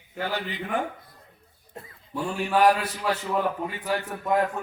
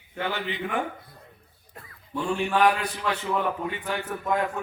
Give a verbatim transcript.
त्याला विघ्न म्हणून नारायण शिवा शिवाला पुढे जायचं पाया